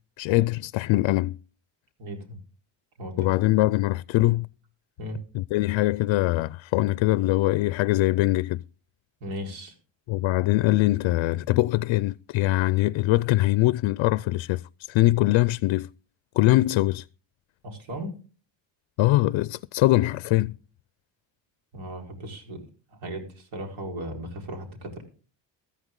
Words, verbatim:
مش قادر استحمل الألم. ايه ده؟ هو كده. وبعدين بعد ما رحت له مم. اداني حاجة كده، حقنة كده اللي هو ايه، حاجة زي بنج كده. ماشي. وبعدين قال لي انت انت بقك انت، يعني الواد كان هيموت من القرف اللي شافه، اسناني كلها مش نضيفة، كلها متسوسة. اصلا. اه اتصدم حرفيا. أنا ما بحبش الحاجات دي الصراحة، وبخاف اروح الدكاترة.